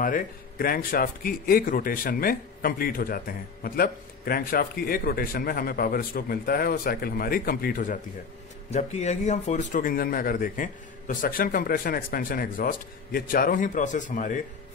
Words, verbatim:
हमारे क्रैंकशाफ्ट की एक रोटेशन में कंप्लीट हो जाते हैं। मतलब क्रैंकशाफ्ट की एक रोटेशन में हमें पावर स्ट्रोक मिलता है और साइकिल हमारी कंप्लीट हो जाती है। जबकि यही हम फोर स्ट्रोक इंजन में अगर देखें तो सक्शन, कंप्रेशन, एक्सपेंशन, एग्जॉस्ट ये चारों ही प्रोसेस हमारे